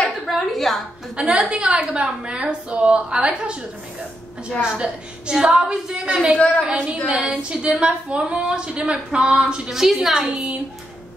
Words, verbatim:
Like the brownies? Yeah. Another thing I like about Marisol, I like how she does her makeup. Yeah. She does. She's yeah. always doing my she's makeup for any men. She did my formal, she did my prom, she did my She's fifteen. Nice.